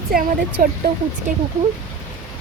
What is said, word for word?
আমাদের ছোট্ট পুচকে কুকুর।